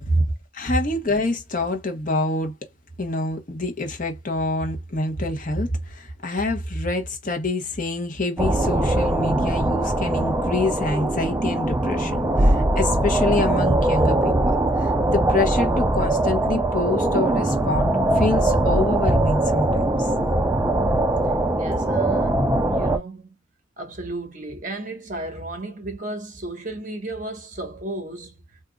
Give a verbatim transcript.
Have you guys thought about, you know, the effect on mental health? I have read studies saying heavy social media use can increase anxiety and depression, especially among younger people. The pressure to constantly post or respond feels overwhelming sometimes. Yes, uh, you know, absolutely. And it's ironic because social media was supposed